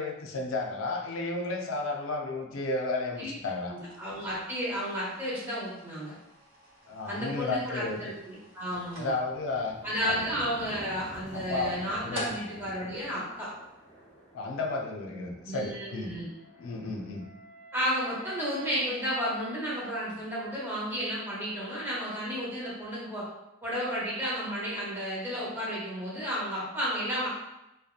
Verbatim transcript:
வைத்து செஞ்சாங்களா? இல்ல இவங்களே சாதாரணமா அப்படி ஊத்தி வேலைய முடிச்சுட்டாங்களா? இல்ல அவங்க அத்தைய அவங்க அத்தை வச்சு தான் ஊத்துனாங்க. ஆ அந்த இன்னொரு பொண்ணு கூட அத்தைய அத்த வைத்து. இருக்குல்ல ஆமா. அதாவது அ அதாவது அவங்க அந்த அப்பா ம். நாத்தனார் வீட்டுக்காரருடைய அக்கா. அந்த மாதிரி வருகிறது. சரி. ம். ம். ம், ம், ம். ஆக மொத்தம் இந்த உரிமை எங்களுக்கு தான் வரணுன்ட்டு நாங்க அப்புறம் சண்ட போட்டு வாங்கி எல்லாம் பண்ணிட்டோங்க. நாங்க தண்ணி ஊத்தி அந்த பொண்ணுக்கு பொ புடவ கட்டிட்டு அங்க மணி அந்த இதுல உட்கார வைக்கும்போது, அவங்க அப்பா அங்க எல்லாம்